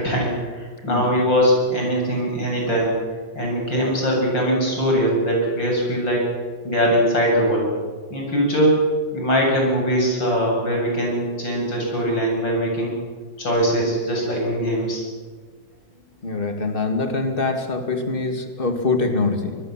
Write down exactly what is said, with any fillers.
time. Now we watch anything, anytime, and games are becoming so real that players feel like they are inside the world. In future, we might have movies uh, where we can change the storyline by making choices, just like in games. You're right. And another trend that surprised me is uh, food technology.